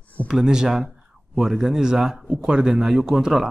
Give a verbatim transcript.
O planejar, o organizar, o coordenar e o controlar.